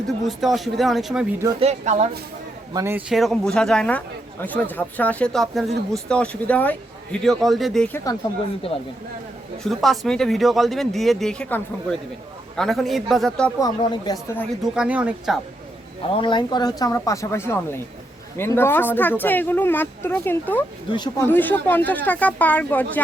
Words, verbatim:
কিন্তু বুঝতে অসুবিধা, অনেক সময় ভিডিওতে কালার মানে সেরকম বোঝা যায় না, অনেক সময় ঝাপসা আসে। তো আপনারা যদি বুঝতে অসুবিধা হয় ভিডিও কল দিয়ে দেখে কনফার্ম করে নিতে পারবেন। শুধু পাঁচ মিনিটে ভিডিও কল দিবেন, দিয়ে দেখে কনফার্ম করে দিবেন। কারণ এখন ঈদ বাজার তো আপু আমরা অনেক ব্যস্ত থাকি, দোকানে অনেক চাপ, আর অনলাইন করা হচ্ছে আমরা পাশাপাশি অনলাইন। মেন ব্যবসা আমাদের দোকান। এগুলো মাত্র কিন্তু দুইশো পঞ্চাশ টাকা পার গজ।